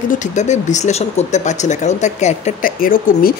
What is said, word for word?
কিন্তু ঠিকভাবে বিশ্লেষণ করতে পারছি না, কারণ তার ক্যারেক্টারটা এরকমই